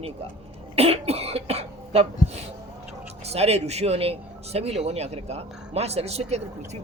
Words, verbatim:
का तब सारे ऋषियों ने, सभी लोगों ने आकर कहा, माँ सरस्वती अगर पृथ्वी